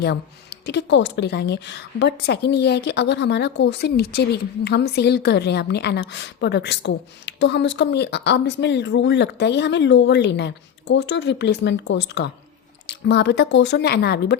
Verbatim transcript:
हम, ठीक है, कॉस्ट पे दिखाएंगे। बट सेकंड ये है कि अगर हमारा कॉस्ट से नीचे भी हम सेल कर रहे हैं अपने एना प्रोडक्ट्स को, तो हम उसका अब इसमें रूल लगता है कि हमें लोअर लेना है कॉस्ट और रिप्लेसमेंट कॉस्ट का, वहाँ पे था कॉस्ट और एन आर वी, बट